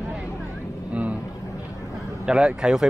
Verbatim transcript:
嗯，要来开油费